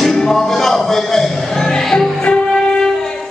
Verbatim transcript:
Long enough, amen.